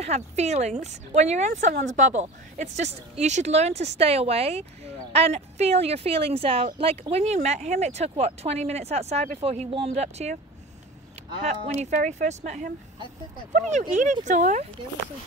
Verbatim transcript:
have feelings when you're in someone's bubble. It's just, you should learn to stay away and feel your feelings out. Like when you met him, it took what, twenty minutes outside before he warmed up to you? Um, How, when you very first met him? I think I what are you eating, Thor?